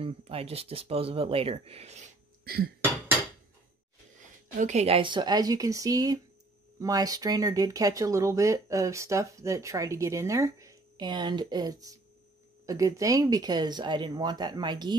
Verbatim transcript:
I just dispose of it later. Okay guys, so as you can see, my strainer did catch a little bit of stuff that tried to get in there, and it's a good thing because I didn't want that in my ghee.